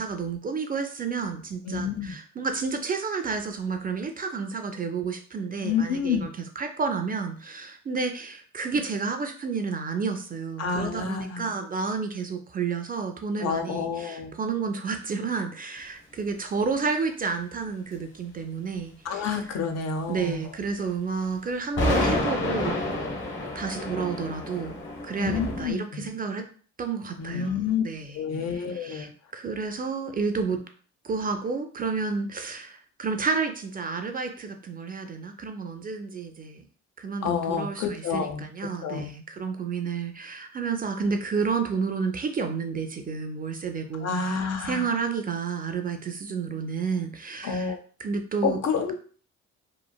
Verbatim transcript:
강사가 너무 꿈이고 했으면 진짜 음. 뭔가 진짜 최선을 다해서 정말 그러면 일 타 강사가 돼보고 싶은데 음. 만약에 이걸 계속 할 거라면 근데 그게 제가 하고 싶은 일은 아니었어요. 아. 그러다 보니까 마음이 계속 걸려서 돈을 와. 많이 버는 건 좋았지만 그게 저로 살고 있지 않다는 그 느낌 때문에 아 그러네요. 네, 그래서 음악을 한번 해보고 다시 돌아오더라도 그래야겠다 이렇게 생각을 했던 것 같아요. 음. 네. 네. 그래서 일도 못 구하고 그러면 그럼 차라리 진짜 아르바이트 같은 걸 해야 되나? 그런 건 언제든지 이제 그만두고 어, 돌아올 수가 그쵸, 있으니까요. 그쵸. 네, 그런 고민을 하면서 아, 근데 그런 돈으로는 택이 없는데 지금 월세 내고 아, 생활하기가 아르바이트 수준으로는 어, 근데 어, 또 그,